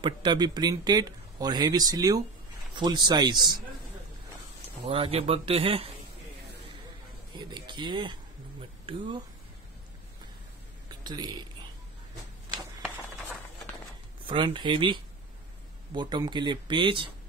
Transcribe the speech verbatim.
पट्टा भी प्रिंटेड और हेवी स्लीव फुल साइज। और आगे बढ़ते हैं, ये देखिए number two three, front heavy, bottom के लिए पेज,